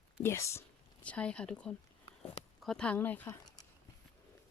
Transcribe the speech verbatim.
yes ใช่ค่ะทุกคนขอถังหน่อยค่ะ